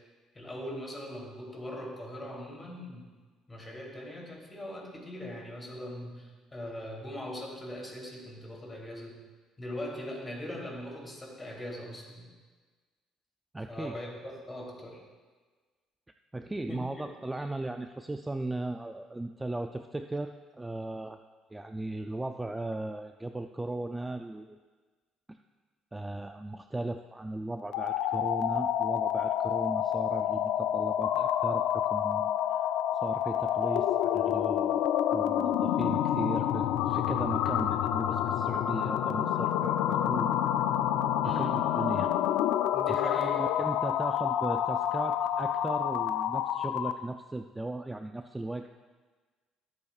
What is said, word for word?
الأول مثلا لما كنت بره القاهرة عموما، المشاريع التانية كان فيها أوقات كتيرة، يعني مثلا آه، جمعة وسبت ده أساسي كنت باخد أجازة. دلوقتي لأ، نادرا لما باخد السبت أجازة أصلا. أكيد. فبقيت ضغط أكتر. أكيد، ما هو ضغط العمل يعني، خصوصا آه، أنت لو تفتكر آه، يعني الوضع آه، قبل كورونا آه، مختلف عن الوضع بعد كورونا. الوضع بعد كورونا صار المتطلبات أكثر، بحكم أنه صار في تقليص على ال- الموظفين كثير في في كذا مكان، يعني مو بس بالسعودية، هذا بيصير في في كل في كل الدنيا. دي فصار حقيقة. انك انت تاخذ تاسكات اكثر، ونفس شغلك، نفس الدوام، يعني نفس الوقت.